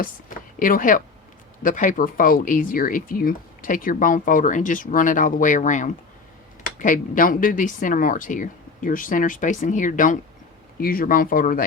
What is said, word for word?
It'll help the paper fold easier if you take your bone folder and just run it all the way around. Okay, don't do these center marks here. Your center spacing here, don't use your bone folder there.